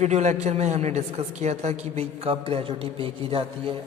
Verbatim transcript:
video lecture में हमने discuss किया था कि भाई कब ग्रेजुइटी पे की जाती है